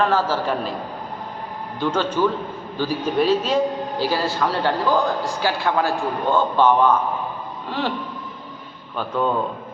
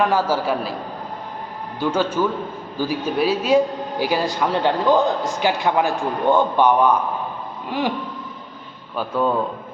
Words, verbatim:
না, দরকার নেই। দুটো চুল দুদিক থেকে বেরিয়ে দিয়ে এখানে সামনে দাঁড়িয়ে, ও স্ক্যাট খাবারের চুল, ও বাবা কত